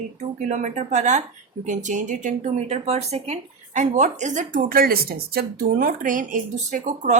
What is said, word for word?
two kilometer per hour, you can change it into meter per second. And what is the total distance? जब दोनों train एक दूसरे को cross